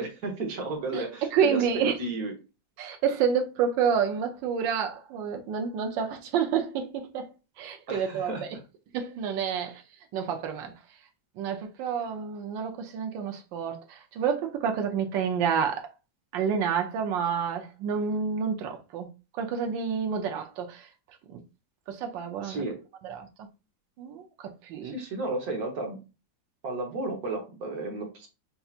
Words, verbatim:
Diciamo così, E le quindi aspettative. essendo proprio immatura, uhm, non non ce la faccio ridere. Quindi ho detto: "Vabbè, non è non fa per me." No, è proprio mhmm, non lo considero neanche uno sport. Cioè volevo proprio qualcosa che mi tenga allenata, ma non non troppo. Qualcosa di moderato. Per mhmm, forse la pallavolo non è Sì. proprio moderato. Non ho Sì, sì, capito. no, lo sai in realtà pallavolo quella b è uno